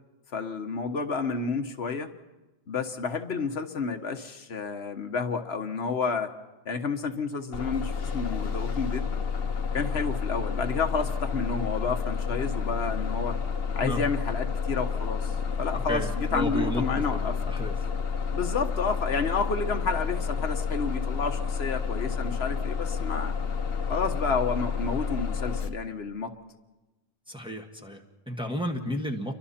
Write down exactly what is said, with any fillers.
فالموضوع بقى ملموم شوية، بس باحب المسلسل ما يبقاش آه، مبهوأ أو إن هو يعني كان مثلًا في مسلسل زمان باشوفه اسمه The Walking Dead كان حلو في الأول، بعد كده خلاص فتح من النوم، هو بقى franchise وبقى إن هو عايز آه. يعمل حلقات كتيرة وخلاص، فلأ أوكي. خلاص جيت هو عند نقطة بيمط معينة في وقفت. الأحداث. بالضبط آه، ف يعني آه كل كام حلقة بيحصل حدث حلو بيطلّعوا شخصية كويسة مش عارف إيه، بس ما خلاص بقى هو م موّتوا المسلسل يعني بالمَط. صحيح، صحيح. أنت عمومًا بتميل للمط